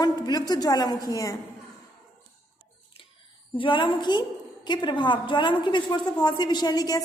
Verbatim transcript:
विलुप्त ज्वालामुखी हैं। ज्वालामुखी के प्रभाव, ज्वालामुखी विस्फोट से बहुत सी विषैली गैस